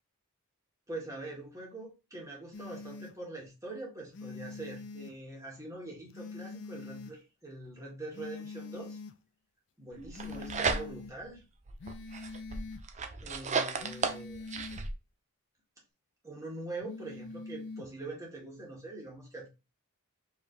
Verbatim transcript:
Pues a ver, un juego que me ha gustado bastante por la historia, pues podría ser eh, así uno viejito clásico, el Red, el Red Dead Redemption dos. Buenísimo, es un juego brutal. Eh, Uno nuevo, por ejemplo, que posiblemente te guste, no sé, digamos que